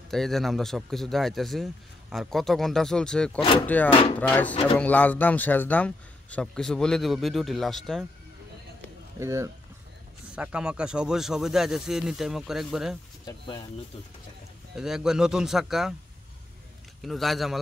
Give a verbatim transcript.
তাই দেন আমরা সব কিছু দেখাইতেছি আর কত ঘন্টা চলছে, কত টাকা প্রাইস এবং লাস্ট দাম শেষ দাম সব কিছু বলে দিব ভিডিওটি লাস্টে। এই যে চাকা মাকা সব সবই দেখাইতেছি এনি টাইম করে একবারে, এই যে একবার নতুন চাকা কিন্তু যায় জামালা